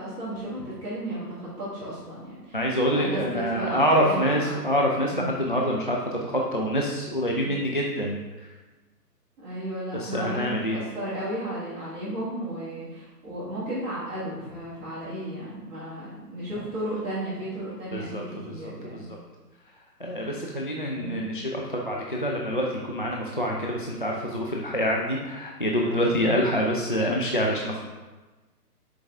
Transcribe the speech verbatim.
أصلا مش المفروض تتكلم، هي ما تخططش أصلا يعني. عايز اقول لك الناس انا بتبقى اعرف ناس متخططة. اعرف ناس لحد النهارده مش عارفه تتخطى، وناس قريبين مني جدا. أيوه، لأ بس فعلا هنعمل ايه؟ بتأثر قوي علي عليهم و... وممكن تعقده ف... فعلى ايه يعني، ما نشوف طرق تانية، في طرق تانية أكيد بالظبط كتير بالظبط يعني. بالظبط. آه، بس خلينا ن- نشير اكتر بعد كده لما الوقت يكون معانا مفتوح عن كده، بس انت عارفه ظروف الحياه عندي، يا دوب دلوقتي الحق بس امشي علشان